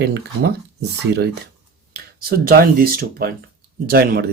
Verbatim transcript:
ten comma zero ಇದೆ. So join these two point join ಮಾಡಿದ್ವಿ.